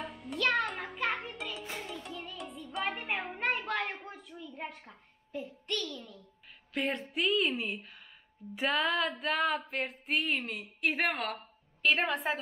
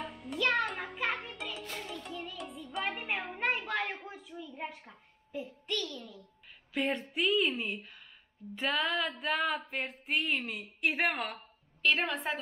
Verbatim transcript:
Jao, kakvi predsjedni Kinezi, vodi me u najbolju kuću igračka, Pertini. Pertini? Da, da, Pertini. Idemo. Idemo sad